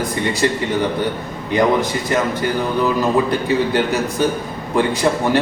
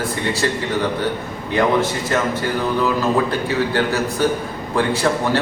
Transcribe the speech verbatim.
Selection केलं जातं. यावर्षीचे आमचे जवळजवळ नव्वद टक्के विद्यार्थ्यांचं परीक्षा होण्या